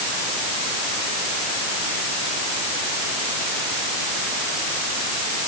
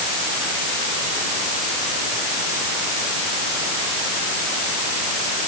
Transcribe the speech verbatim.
(no speech)